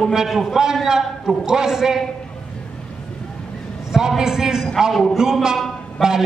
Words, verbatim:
Umetufanya tukose services au huduma bali